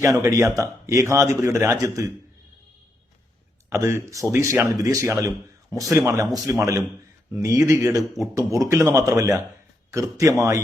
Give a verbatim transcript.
ാനോ കഴിയാത്ത ഏകാധിപതിയുടെ രാജ്യത്ത്, അത് സ്വദേശിയാണെങ്കിലും വിദേശിയാണെങ്കിലും മുസ്ലിമാണെങ്കിലും അമുസ്ലിമാണെങ്കിലും നീതികേട് ഒട്ടും പൊറുക്കില്ലെന്ന് മാത്രമല്ല കൃത്യമായി